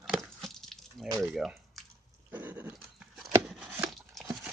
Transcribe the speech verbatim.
There we go.